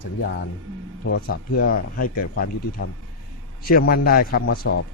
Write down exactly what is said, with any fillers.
สัญญาณโทรศัพท์เพื่อให้เกิดความยุติธรรมเชื่อมั่นได้ครับมาสอบ